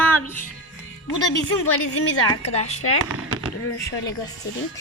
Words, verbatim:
Mavi. Bu da bizim valizimiz arkadaşlar. Durun şöyle göstereyim.